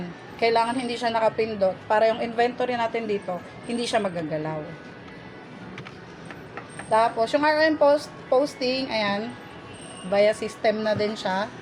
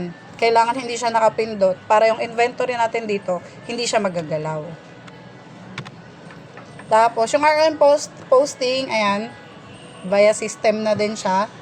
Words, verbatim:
Kailangan hindi siya nakapindot para yung inventory natin dito, hindi siya magagalaw. Tapos, yung R M post, posting, ayan, via system na din siya.